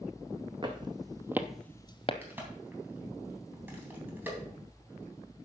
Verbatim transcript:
(no speech)